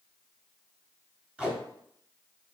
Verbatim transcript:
(no speech)